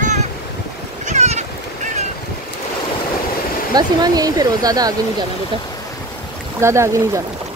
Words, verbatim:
बस ईमान यहीं पे रहो, ज़्यादा आगे नहीं जाना बेटा, ज़्यादा आगे नहीं जाना।